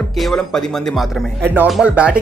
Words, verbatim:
కేవలం పది మంది మాత్రమే. And normal batting